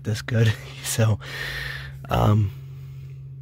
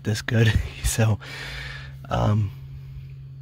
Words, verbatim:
this good. So um